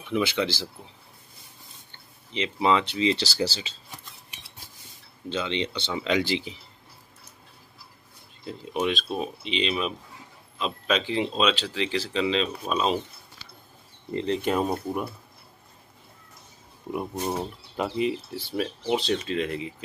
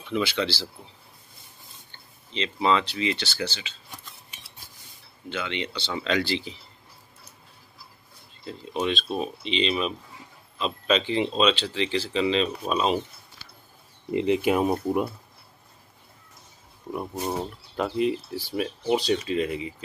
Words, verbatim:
नमस्कार जी सबको। ये पाँच वी एच एस कैसेट जा रही है असम एल जी की, ठीक है जी। और इसको ये मैं अब पैकिंग और अच्छे तरीके से करने वाला हूँ। ये लेके आऊँ मैं पूरा पूरा पूरा ताकि इसमें और सेफ्टी रहेगी।